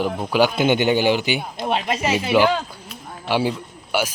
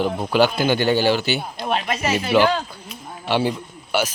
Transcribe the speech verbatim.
भूक लागते नदीला गेल्यावरती. मी ब्लॉग आम्ही